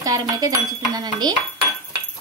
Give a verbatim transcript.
కారం అయితే దంచుతున్నానండి.